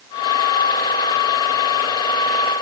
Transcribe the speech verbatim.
(no speech)